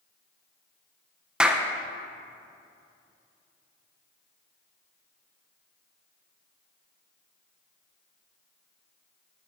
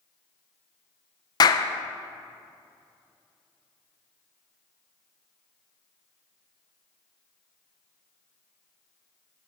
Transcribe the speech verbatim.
(no speech)